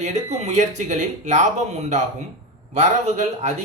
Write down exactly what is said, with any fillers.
எடுக்கும் முயற்சிகளில் லாபம் உண்டாகும், வரவுகள் அதிகம்.